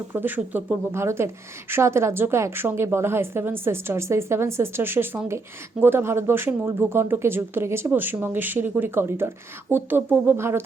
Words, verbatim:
প্রদেশ উত্তর পূর্ব ভারতের সাত রাজ্যকে একসঙ্গে বলা হয় সেভেন সিস্টার্স। এই সেভেন সিস্টার্সের সঙ্গে গোটা ভারতবর্ষের মূল ভূখণ্ডকে যুক্ত রেখেছে পশ্চিমবঙ্গের শিলিগুড়ি করিডর। উত্তর পূর্ব ভারত